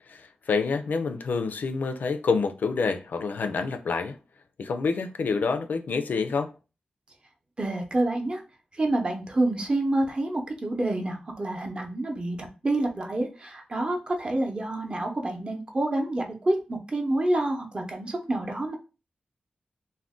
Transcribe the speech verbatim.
Vậy á, nếu mình thường xuyên mơ thấy cùng một chủ đề hoặc là hình ảnh lặp lại á, thì không biết á, cái điều đó nó có ý nghĩa gì hay không? Về cơ bản á, khi mà bạn thường xuyên mơ thấy một cái chủ đề nào hoặc là hình ảnh nó bị lặp đi lặp lại á, đó có thể là do não của bạn đang cố gắng giải quyết một cái mối lo hoặc là cảm xúc nào đó.